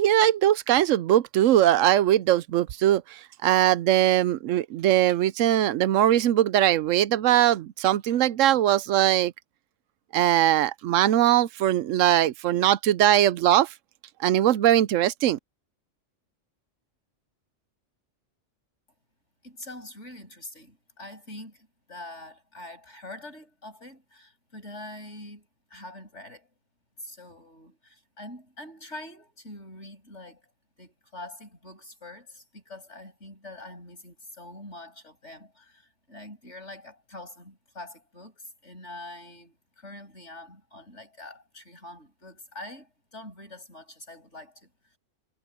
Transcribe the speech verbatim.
Yeah, like those kinds of book too. Uh, I read those books too. Uh, the the recent, the more recent book that I read about something like that was like a manual for like for not to die of love, and it was very interesting. It sounds really interesting. I think that I've heard of it, of it, but I haven't read it. So I'm I'm trying to read like the classic books first because I think that I'm missing so much of them. Like there are like a thousand classic books, and I currently am on like a three hundred books. I don't read as much as I would like to.